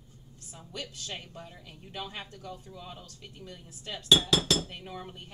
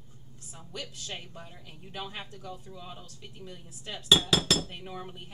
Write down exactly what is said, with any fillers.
some whipped shea butter, and you don't have to go through all those fifty million steps that they normally